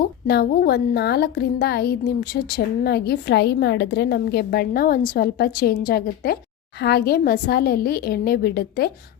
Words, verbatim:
ನಾವು ಒಂದು ನಾಲ್ಕರಿಂದ ಐದು ನಿಮಿಷ ಚೆನ್ನಾಗಿ ಫ್ರೈ ಮಾಡಿದ್ರೆ ನಮಗೆ ಬಣ್ಣ ಒಂದು ಸ್ವಲ್ಪ ಚೇಂಜ್ ಆಗುತ್ತೆ, ಹಾಗೆ ಮಸಾಲೆಯಲ್ಲಿ ಎಣ್ಣೆ ಬಿಡುತ್ತೆ.